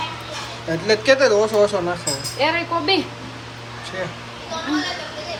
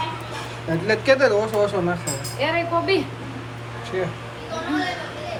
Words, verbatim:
એટલે જ કેતો ઓછો ઓછો નાખો. એરે કોબી છે